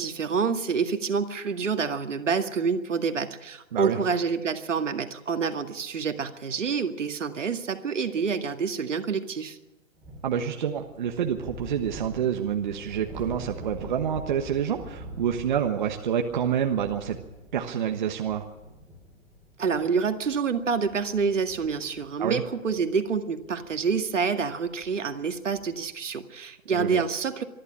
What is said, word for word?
différentes, c'est effectivement plus dur d'avoir une base commune pour débattre. Bah oui. Encourager les plateformes à mettre en avant des sujets partagés ou des synthèses, ça peut aider à garder ce lien collectif. Ah bah justement, le fait de proposer des synthèses ou même des sujets communs, ça pourrait vraiment intéresser les gens? Ou au final, on resterait quand même bah, dans cette personnalisation-là? Alors, il y aura toujours une part de personnalisation, bien sûr, hein, Ah oui, mais proposer des contenus partagés, ça aide à recréer un espace de discussion. je Garder un vois. socle